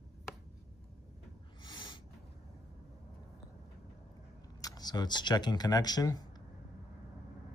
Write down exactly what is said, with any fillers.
So it's checking connection.